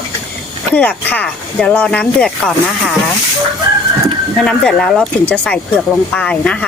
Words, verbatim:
เผือกค่ะเดี๋ยวรอน้ำเดือดก่อนนะคะเมื่อน้ำเดือดแล้วเราถึงจะใส่เผือกลงไปนะคะ